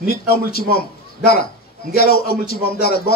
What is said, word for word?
nit amul ci moom dara ngelaw amul ci moom dara